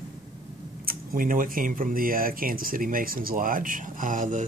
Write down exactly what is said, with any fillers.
We know it came from the uh, Kansas City Masons Lodge. Uh, the